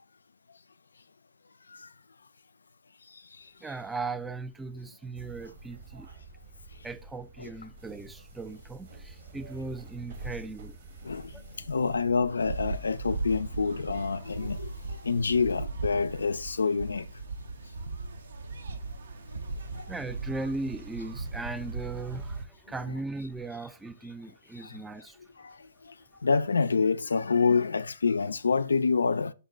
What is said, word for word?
Yeah, I went to this new Epith- Ethiopian place downtown. It was incredible. Oh, I love uh, uh, Ethiopian food uh, in injera bread is so unique. Yeah, it really is, and the communal way of eating is nice too. Definitely, it's a whole experience. What did you order?